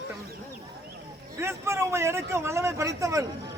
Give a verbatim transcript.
விஸ்வரூபம் எடுக்க வல்லமை படைத்தவன்